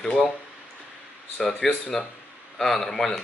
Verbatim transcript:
Плевал. Соответственно, а, нормально.